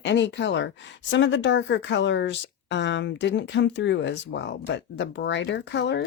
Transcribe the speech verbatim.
any color. Some of the darker colors um, didn't come through as well, but the brighter colors